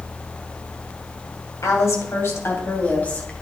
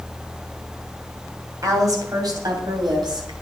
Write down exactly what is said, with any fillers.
Alice pursed up her lips.